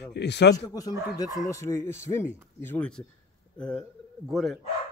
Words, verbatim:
I sad? Kako smo mi tu decu nosili svi mi iz ulice, e, gore